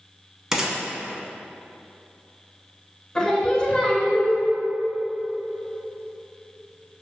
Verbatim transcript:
Aperitivo, Giovanni.